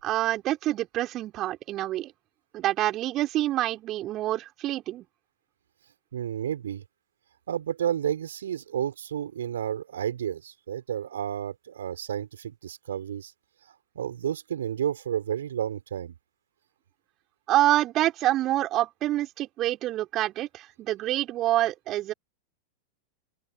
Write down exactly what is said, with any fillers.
Uh, that's a depressing thought in a way, that our legacy might be more fleeting. Hmm, maybe. Uh, but our legacy is also in our ideas, right? Our art, our scientific discoveries. Oh, those can endure for a very long time. Uh, that's a more optimistic way to look at it. The Great Wall is